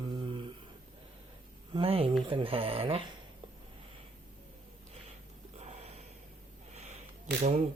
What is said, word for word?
ไม่มีปัญหานะเดี๋ยวต้อง